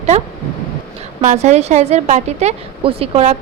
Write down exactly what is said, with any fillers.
একটা মাঝারি সাইজের বাটিতে কুচি করা